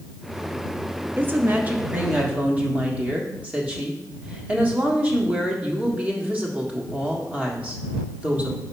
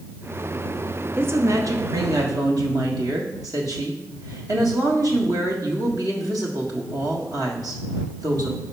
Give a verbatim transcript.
"It's a magic ring I've loaned you, my dear," said she, "and as long as you wear it, you will be invisible to all eyes, those of